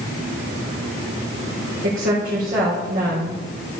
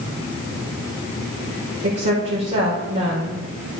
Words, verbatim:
Except yourself, none.